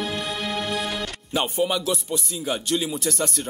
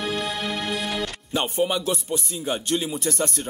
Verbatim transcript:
Now, former gospel singer Julie Mutesa Sirah